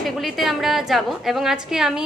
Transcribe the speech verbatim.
সেগুলিতে আমরা যাব এবং আজকে আমি